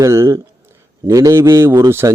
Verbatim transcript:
நினைவே ஒரு